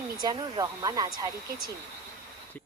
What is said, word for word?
মিজানুর রহমান আজহারিকে চিনি।